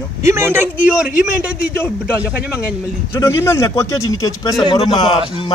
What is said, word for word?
Imende gior, imende di jo donjo kanyo mang'eny malich. To dongi mel nyakwa keti nikech pesa moro ma